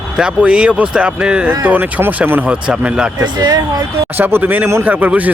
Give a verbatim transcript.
তা আপু এই অবস্থায় আপনি তো অনেক সমস্যা মনে হচ্ছে আপনার লাগতেছে। আচ্ছা আপু তুমি এনে মন খারাপ করে বসে